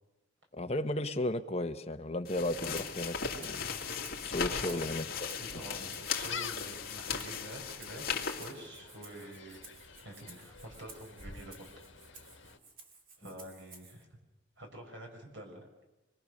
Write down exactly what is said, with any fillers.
اعتقد مجال الشغل هناك كويس يعني، ولا انت ايه رايك؟ انت رحت هناك سوق الشغل هناك؟ اه المجال هناك هناك كويس، و يعني مرتباتهم جميلة برضه. فيعني هتروح هناك هتتدلع.